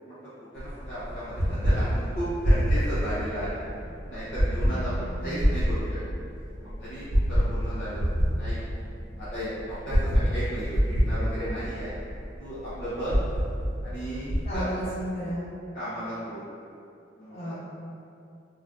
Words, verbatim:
आपल्यामध्ये त्याला खूप गरजेचं झालेलं आहे. नाहीतर जीवनात आपण काहीच नाही करू शकत. कुठेतरी उत्तर पूर्ण झालं नाही. आता डॉक्टरचं काही काही नाही, भेटणार वगैरे नाही आहे. तू आपलं बघ आणि कर, कामाला सुरू कामाला सुरू. म्हणून हां.